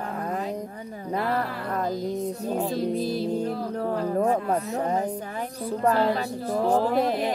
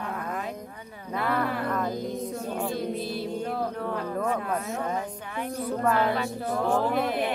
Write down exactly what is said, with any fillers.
na ali sini no masai suban to